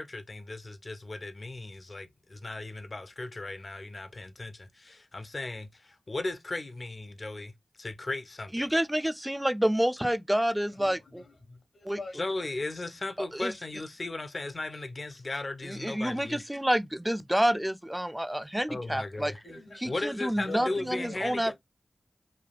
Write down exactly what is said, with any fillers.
scripture think this is just what it means. Like, it's not even about scripture right now. You're not paying attention. I'm saying, what does create mean, Joey? To create something. You guys make it seem like the Most High God is like... Wait, Joey, it's a simple uh, question. You'll see what I'm saying. It's not even against God or Jesus. You, you make it seem like this God is um a, a handicapped. Oh like, he what can't do nothing do on his handicapped? own.